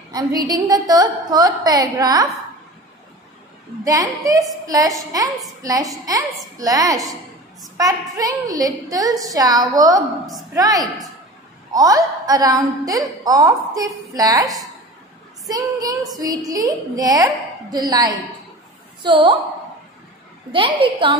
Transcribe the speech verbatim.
I am reading the third, third paragraph. Then they splash and splash and splash, spattering little showers bright, all around till off they flash, singing sweetly their delight. So, then we come